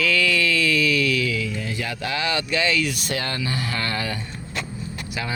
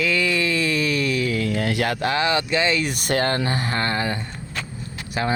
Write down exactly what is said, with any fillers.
Hey, shout out guys. Ayan, uh, sama